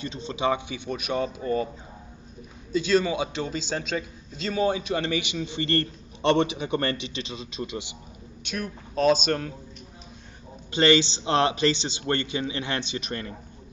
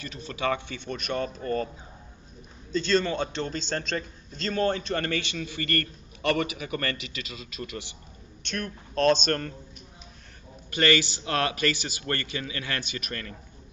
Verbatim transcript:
YouTube photography, Photoshop, or if you're more Adobe centric, if you're more into animation, three D, I would recommend the Digital Tutors. Two awesome place, uh, places where you can enhance your training.